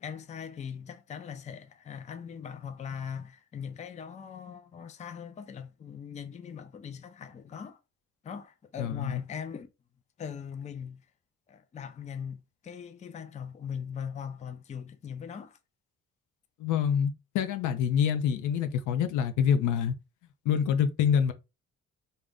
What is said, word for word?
Em sai thì chắc chắn là sẽ à, ăn biên bản, hoặc là những cái đó xa hơn có thể là nhận cái biên bản quyết định sa thải cũng có. Đó, ở Rồi. ngoài em từ mình à, đảm nhận cái cái vai trò của mình và hoàn toàn chịu trách nhiệm với nó. Vâng, theo căn bản thì như em thì em nghĩ là cái khó nhất là cái việc mà luôn có được tinh thần và